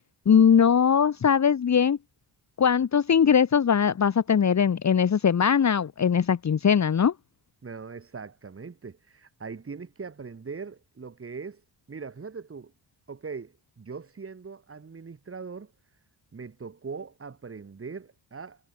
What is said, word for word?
No sabes bien cuántos ingresos va- vas a tener en, en esa semana o en esa quincena, ¿no? No, exactamente. Ahí tienes que aprender lo que es. Mira, fíjate tú, ok, yo siendo administrador, me tocó aprender a